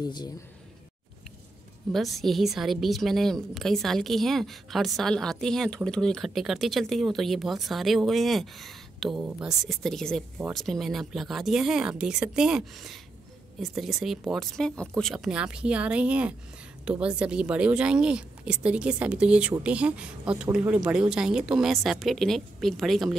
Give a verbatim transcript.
लीजिए। बस यही सारे बीज मैंने कई साल की हैं, हर साल आते हैं, थोड़े थोड़े इकट्ठे करती चलती हूँ। तो ये बहुत सारे हो गए हैं, तो बस इस तरीके से पॉट्स में मैंने अब लगा दिया है। आप देख सकते हैं इस तरीके से ये पॉट्स में, और कुछ अपने आप ही आ रहे हैं। तो बस जब ये बड़े हो जाएंगे इस तरीके से, अभी तो ये छोटे हैं और थोड़े थोड़े बड़े हो जाएंगे तो मैं सेपरेट इन्हें एक बड़े गमले